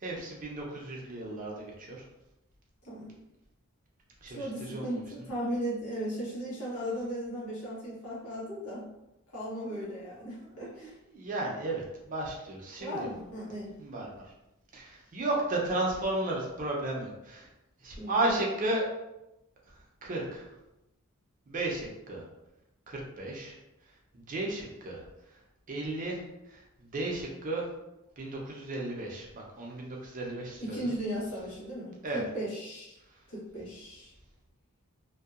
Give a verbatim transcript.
Hepsi bin dokuz yüzlü yıllarda geçiyor. Tamam. Şaşırtıcı olmuş. Tahmin et, evet şaşırtıcı. İnşallah arada en azından beş altı yıl fark vardı da kalma böyle yani. Yani evet başlıyoruz. Şimdi var mı? Var var. Yok da Transformers problem yok. Şimdi A şıkkı kırk. B şıkkı kırk beş. C şıkkı elli. D şıkkı bin dokuz yüz elli beş. Bak onu bin dokuz yüz elli beş istiyorum. İkinci Dünya Savaşı değil mi? Evet. kırk beş. kırk beş.